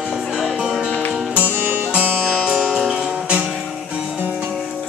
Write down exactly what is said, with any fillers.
(no speech)